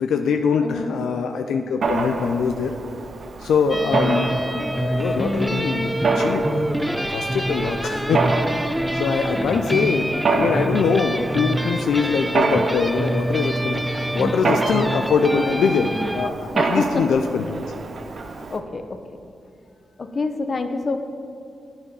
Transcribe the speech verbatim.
because they don't, uh, I think, uh, plant mangoes there. So um, it was not even cheap. It costed a lot. So I, I can't say. I mean, I don't know who, who says like this that uh, you know, water is expensive. Water is still affordable everywhere, at least in Gulf countries. Okay, okay. Okay, so thank you so